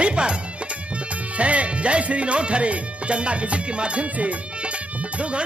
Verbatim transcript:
पर जय श्री राम ठरे चंदा किसी के माध्यम से दो